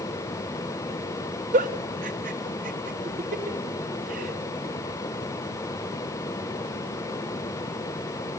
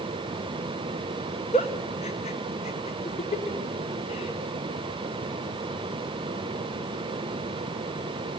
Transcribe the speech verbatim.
(no speech)